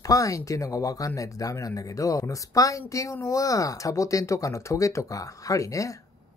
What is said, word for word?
スパインっていうのがわかんないとダメなんだけど、このスパインっていうのは、サボテンとかのトゲとか針ね。